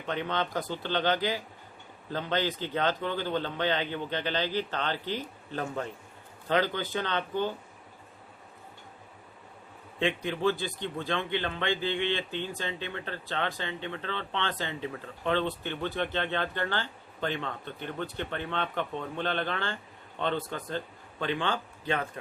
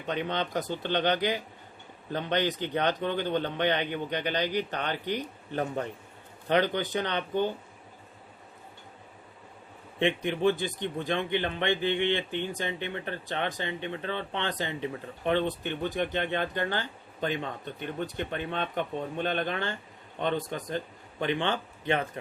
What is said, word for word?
परिमाप का सूत्र लगा के लंबाई इसकी ज्ञात करोगे तो वो लंबाई आएगी, वो क्या कहलाएगी, तार की लंबाई। थर्ड क्वेश्चन, आपको एक त्रिभुज जिसकी भुजाओं की लंबाई दी गई है तीन सेंटीमीटर, चार सेंटीमीटर और पाँच सेंटीमीटर, और उस त्रिभुज का क्या ज्ञात करना है, परिमाप। तो त्रिभुज के परिमाप का फॉर्मूला लगाना है और उसका परिमाप ज्ञात करना है।